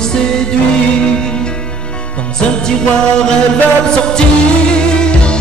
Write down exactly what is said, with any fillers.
séduire. Dans un tiroir, elles veulent sortir.